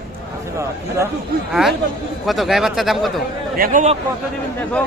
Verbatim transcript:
আর কত গায়ে বাচ্চার দাম কত? দেখো কত দিবেন দেখো।